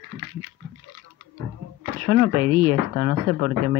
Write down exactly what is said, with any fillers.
Yo no pedí esto, no sé por qué me